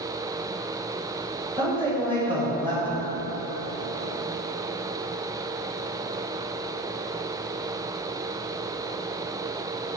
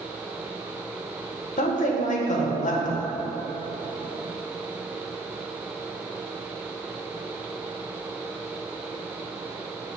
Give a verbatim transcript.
Something like a laptop.